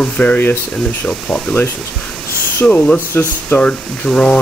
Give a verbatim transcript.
various initial populations. So let's just start drawing